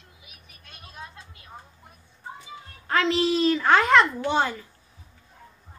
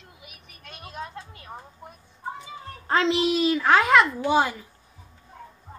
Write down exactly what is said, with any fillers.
I mean, I have one.